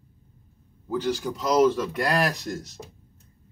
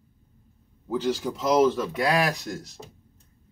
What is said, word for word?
which is composed of gases.